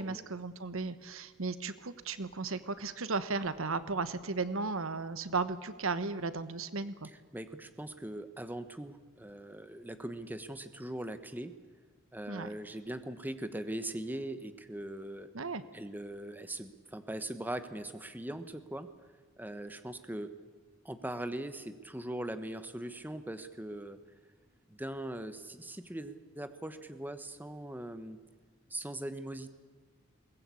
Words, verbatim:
les masques vont tomber. Mais du coup, que tu me conseilles quoi? Qu'est-ce que je dois faire là par rapport à cet événement, heu, ce barbecue qui arrive là dans deux semaines, quoi? Bah, écoute, je pense qu'avant tout, heu, la communication, c'est toujours la clé. Ouais. Heu, j'ai bien compris que tu avais essayé et Ouais. qu'elles, heu, elles se enfin pas elles se braquent, mais elles sont fuyantes quoi. Heu, je pense qu'en parler, c'est toujours la meilleure solution parce que d'un, heu, si si tu les approches, tu vois, sans, hem, sans animosité